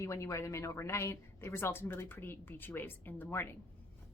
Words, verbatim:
When you wear them in overnight, they result in really pretty beachy waves in the morning.